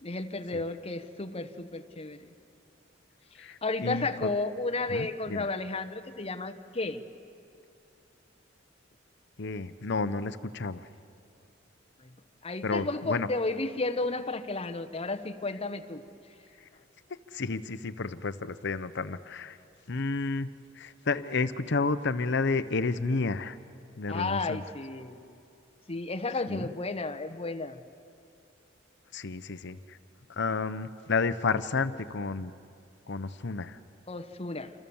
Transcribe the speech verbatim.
Es El Perdedor, que es súper, súper chévere. Ahorita Y sacó con, una ajá, de con Raúl dime. Alejandro que se llama ¿Qué? Eh, no, no lo he escuchado. Ahí te voy, Pero po- te bueno, voy diciendo unas para que las anote. Ahora sí, cuéntame tú. sí, sí, sí, por supuesto, lo estoy anotando. Mm, ta- he escuchado también la de Eres mía, de Romeo Ay, Santos. sí. Sí, esa canción es Sí, buena, es buena. sí, sí, sí. Am, la de Farsante con, con Ozuna. Osuna.